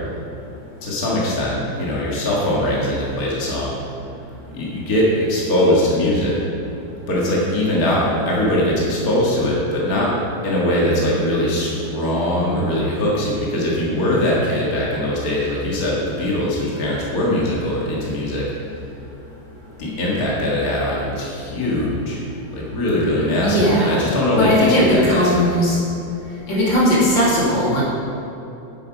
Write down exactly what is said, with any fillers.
to some extent, you know, your cell phone rings and it plays a song. You, you get exposed to music, but it's like evened out. Everybody gets exposed to it, but not in a way that's like really strong or really hooks you. Because if you were that kid back in those days, like you said, with the Beatles, whose parents were musical, into music, the impact that it had on you was huge, like really, really massive. Yeah. And I just don't know. But I think it becomes it becomes accessible.